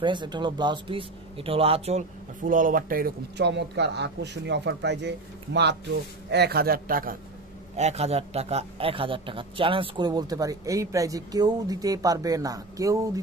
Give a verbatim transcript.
friends এটা হলো blouse piece, এটা হলো আঁচল, আর ফুল অল ওভারটা এরকম চমৎকার আকর্ষণীয় অফার প্রাইজে মাত্র এক হাজার টাকা এক হাজার টাকা এক হাজার টাকা চ্যালেঞ্জ করে বলতে পারি এই প্রাইজে কেউ দিতে পারবে না, কেউ